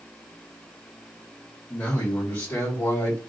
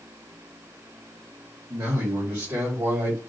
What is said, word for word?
Now you understand why I